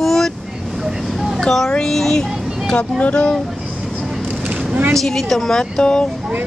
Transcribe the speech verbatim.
food, curry, cup noodle, chili tomato.